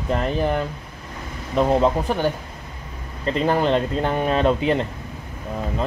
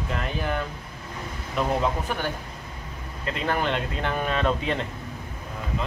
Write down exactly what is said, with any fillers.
cái đồng hồ báo công suất ở đây. Cái tính năng này là cái tính năng đầu tiên này. À, nó